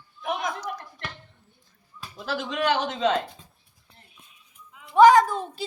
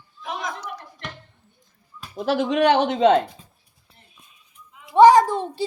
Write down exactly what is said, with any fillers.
ওটা দুগুলো রাখো দুই ভাই ও দাদু কি